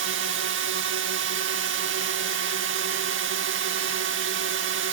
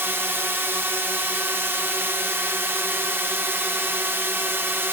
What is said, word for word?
(no speech)